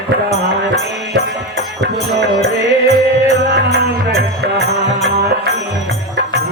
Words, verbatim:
कहानी सुनो रे राम कहानी।